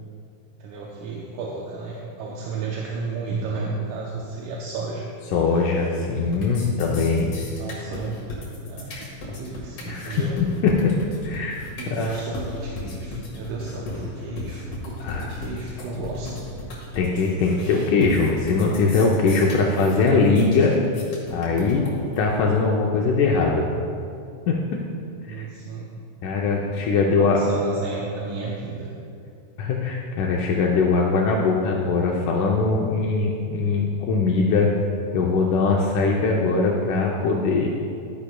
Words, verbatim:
entendeu? Que coloca, né, algo semelhante à carne moída, né, no caso seria a soja. Soja, sim, também. Nossa, é, tranquilíssimo, entendeu? Praticamente isso, meu Deus do céu, queijo. Ah, queijo que eu gosto. Tem que, tem que ter o queijo. Se não tiver o queijo para fazer a liga, aí tá fazendo alguma coisa de errado. Sim, Cara, chega deu a... salazão pra minha vida. Cara, chega deu água na boca agora. Falando em, em comida, eu vou dar uma saída agora para poder